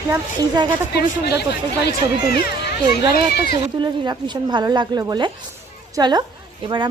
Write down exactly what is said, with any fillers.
এই জায়গাটা খুবই সুন্দর, প্রত্যেকবারই ছবি তুলি, তো এইবারে একটা ছবি তুলে নিলাম, ভীষণ ভালো লাগলো বলে। চলো এবার